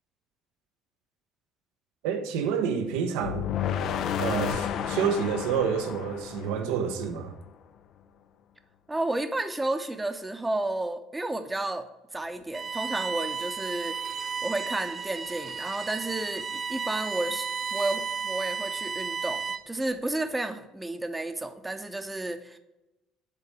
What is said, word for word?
哎，请问你平常呃休息的时候有什么喜欢做的事吗？啊，我一般休息的时候，因为我比较宅一点，通常我也就是我会看电竞，然后但是一一般我是我也我也会去运动，就是不是非常迷的那一种，但是就是